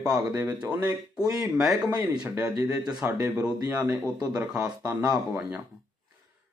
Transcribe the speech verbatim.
ਵਿਭਾਗ ਦੇ ਵਿੱਚ ਉਹਨੇ ਕੋਈ ਮਹਿਕਮਾ ਹੀ ਨਹੀਂ ਛੱਡਿਆ ਜਿਹਦੇ 'ਚ ਸਾਡੇ ਵਿਰੋਧੀਆਂ ਨੇ ਉਹ ਤੋਂ ਦਰਖਾਸਤਾਂ ਨਾ ਪਵਾਈਆਂ।